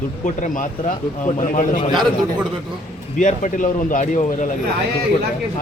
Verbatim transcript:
ದುಡ್ಡು ಕೊಟ್ಟರೆ ಮಾತ್ರ ಬಿ ಆರ್ ಪಾಟೀಲ್ ಅವರು ಒಂದು ಆಡಿಯೋ ವೈರಲ್ ಆಗಿದೆ.